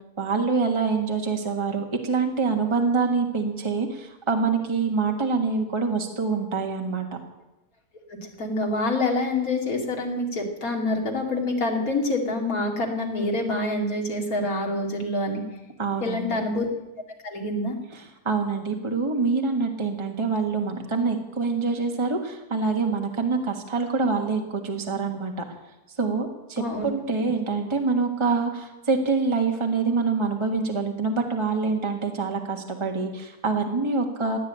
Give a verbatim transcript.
వాళ్ళు ఎలా ఎంజాయ్ చేసేవారు? ఇట్లాంటి అనుబంధాన్ని పెంచే ఆహ్, మనకి మాటలనేవి కూడా వస్తూ ఉంటాయన్నమాట. ఖచ్చితంగా. వాళ్ళెలా ఎంజాయ్ చేశారని మీకు చెప్తా అన్నారు కదా! అప్పుడు మీకనిపించిద్దా? మాకన్నా మీరే బా ఎంజాయ్ చేశారు ఆ రోజుల్లో అని. ఇలాంటి అవునండి. అనుభూతి ఏమైనా కలిగిందా? అవునండి. ఇప్పుడు మీరన్నట్టేంటంటే వాళ్ళు మనకన్నా ఎక్కువ ఎంజాయ్ చేశారు. అలాగే మనకన్నా కష్టాలు కూడా వాళ్ళే ఎక్కువ చూసారనమాట. సో, అవును. చెప్పుంటే ఏంటంటే మనం ఒక సెటిల్డ్ లైఫ్ అనేది మనం అనుభవించగలుగుతున్నాం. బట్ వాళ్ళేంటంటే చాలా కష్టపడి అవన్నీ ఒక